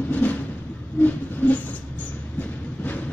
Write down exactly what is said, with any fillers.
(no speech)